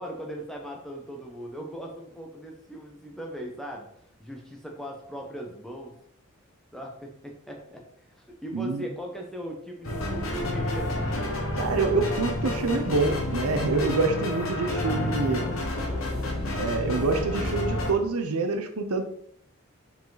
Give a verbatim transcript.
quando ele sai matando todo mundo. Eu gosto um pouco desse filme assim também, sabe? Justiça com as próprias mãos, sabe? E você, hum. qual que é seu tipo de filme? Cara, eu, eu curto filme bom, né? Eu, eu gosto muito de filme... É, eu gosto de filme de todos os gêneros, contanto